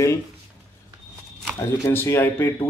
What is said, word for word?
As you can see, I paid two